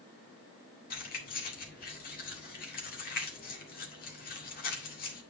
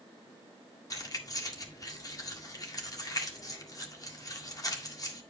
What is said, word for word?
(no speech)